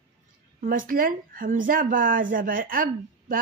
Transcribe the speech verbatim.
मसलन हमज़ा बा ज़बर अब